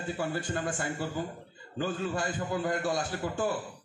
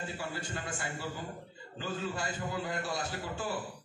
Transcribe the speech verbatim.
Convention আমরা sign করব। নজরুল ভাই, স্বপন ভাইয়ের দল আসলে করতো।